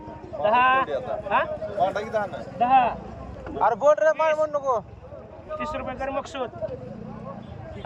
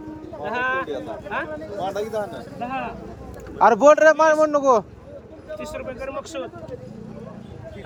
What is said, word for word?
अरे बोल रे मार म्हणू नको. तीस रुपये कर मकसूद.